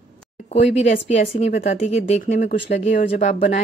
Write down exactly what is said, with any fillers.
कोई भी रेसिपी ऐसी नहीं बताती कि देखने में कुछ लगे और जब आप बनाएं